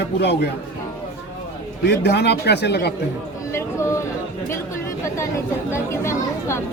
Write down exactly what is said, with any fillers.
पूरा हो गया, तो ये ध्यान आप कैसे लगाते हैं? मेरे को बिल्कुल भी पता नहीं चलता कि मैं